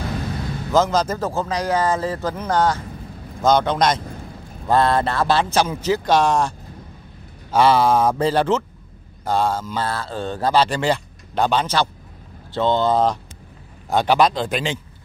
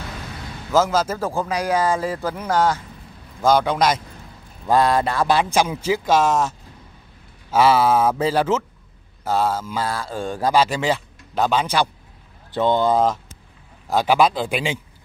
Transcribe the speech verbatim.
Vâng, và tiếp tục hôm nay Lê Tuấn vào trong này và đã bán xong chiếc uh, uh, Belarus uh, mà ở ngã ba Cây Me, đã bán xong cho uh, các bác ở Tây Ninh.